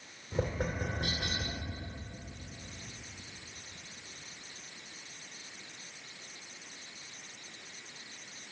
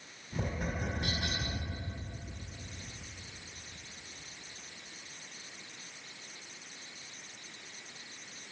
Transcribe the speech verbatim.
(no speech)